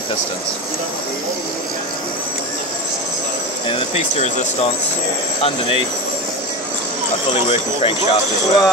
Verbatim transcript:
pistons. And the piece de resistance underneath a fully working crankshaft as well.